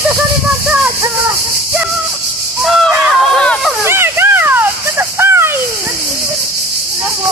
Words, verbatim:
There's only one dog. Yeah. Oh, there it goes. That's a fight.